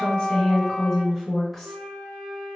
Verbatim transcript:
shouts the hand holding the forks.